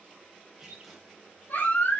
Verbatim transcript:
(no speech)